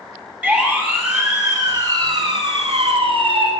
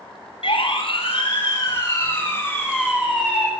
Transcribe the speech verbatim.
(no speech)